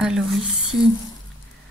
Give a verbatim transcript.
Alors ici,